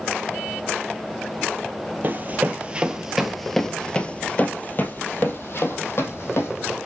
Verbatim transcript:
(no speech)